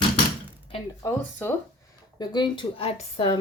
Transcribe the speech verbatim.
And also we're going to add some